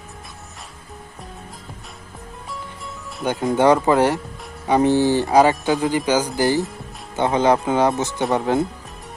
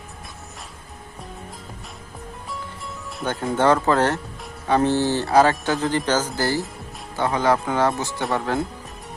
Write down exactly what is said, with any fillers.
দেখেন দেওয়ার পরে আমি আর একটা যদি পেঁচ দেই তাহলে আপনারা বুঝতে পারবেন